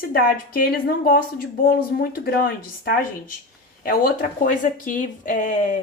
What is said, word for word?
cidade, porque eles não gostam de bolos muito grandes, tá, gente? É outra coisa que é,